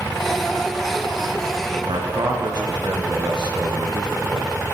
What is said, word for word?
Our progress is very